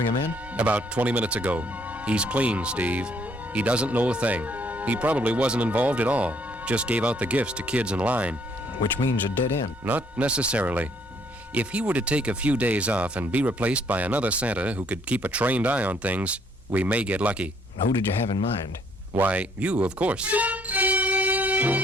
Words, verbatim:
him in? About twenty minutes ago. He's clean, Steve. He doesn't know a thing. He probably wasn't involved at all. Just gave out the gifts to kids in line. Which means a dead end. Not necessarily. If he were to take a few days off and be replaced by another Santa who could keep a trained eye on things, we may get lucky. Who did you have in mind? Why, you, of course.